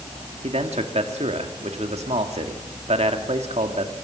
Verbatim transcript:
He then took Bethsura, which was a small city, but at a place called Beth